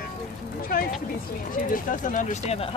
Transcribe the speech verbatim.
She tries to be sweet. She just doesn't understand that.